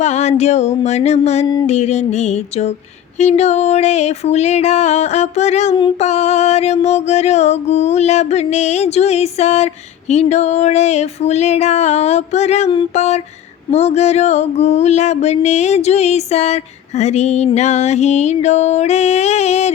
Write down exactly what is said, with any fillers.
બાંધ્યો મન મંદિરને ચોક, હિંડોળે ફૂલડા અપરંપાર, મોગરો ગુલાબને જોઈ સાર, હિંડોળે ફૂલડા અપરંપાર, મોગરો ગુલાબને જોઈ સાર, હરીના હિંડોળે